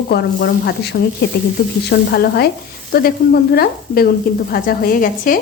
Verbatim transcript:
গরম গরম ভাতের সঙ্গে খেতে কিন্তু ভীষণ ভালো হয়। তো দেখুন বন্ধুরা, বেগুন কিন্তু ভাজা হয়ে গেছে।